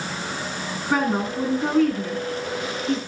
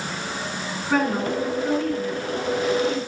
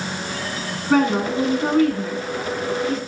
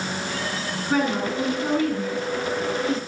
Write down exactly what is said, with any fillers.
Guarda, ho venuto a Wind.